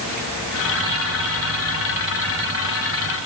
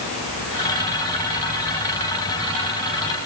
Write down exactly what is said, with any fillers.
(no speech)